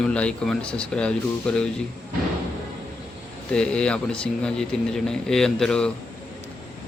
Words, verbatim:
Like comment ਸਬਸਕ੍ਰਾइब ਜ਼ਰੂਰ ਕਰਿਓ ਜੀ। ਤੇ ਇਹ ਆਪਣੇ ਸਿੰਘਾਂ ਜੀ ਤਿੰਨ ਜਣੇ, ਇਹ ਅੰਦਰ